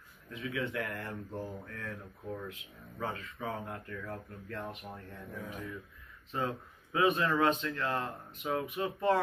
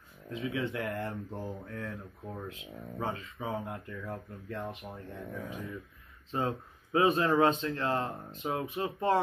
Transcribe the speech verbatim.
is because they had Adam Cole and, of course, Roger Strong out there helping them. Gallus only had them too. So, but it was interesting. Uh, so, so far,